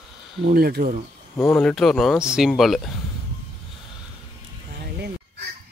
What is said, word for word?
மூணு லிட்டர் வரும் மூணு லிட்டர் வரும் சீம்பால்.